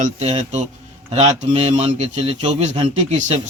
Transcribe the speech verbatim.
चलते हैं तो रात में मान के चलिए चौबीस घंटे की